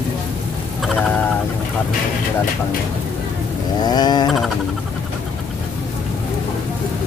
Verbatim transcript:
Kaya yung karne nilalapang niya. Ayan.